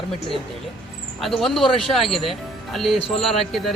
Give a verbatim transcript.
ಆರ್ಮಿಟ್ರಿ ಅಂತೇಳಿ ಅದು ಒಂದು ವರ್ಷ ಆಗಿದೆ. ಅಲ್ಲಿ ಸೋಲಾರ್ ಹಾಕಿದ್ದಾರೆ.